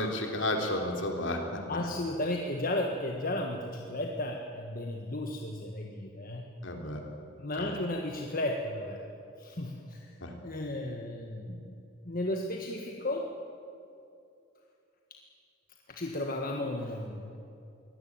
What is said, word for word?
ci cacciano, insomma. Assolutamente, e già la e già la motocicletta è un bene di lusso, oserei dire, eh. Eh beh. Ma anche una bicicletta lo è. Ehm, nello specifico ci trovavamo